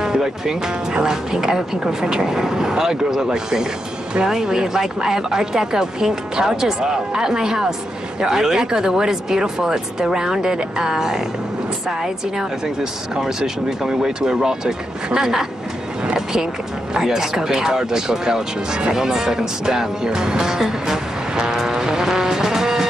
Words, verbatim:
You like pink? I love pink. I have a pink refrigerator. I like girls that like pink. Really? Well, yes. like, I have Art Deco pink couches oh, wow. at my house. They're Art really? Deco. The wood is beautiful. It's the rounded uh, sides, you know. I think this conversation is becoming way too erotic for me. A pink Art yes, Deco pink couch. Art Deco couches. Perfect. I don't know if I can stand here.